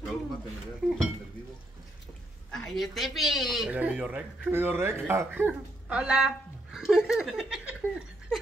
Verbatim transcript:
Ay, Estefi. ¿En el video rec? ¿Video rec? Hola.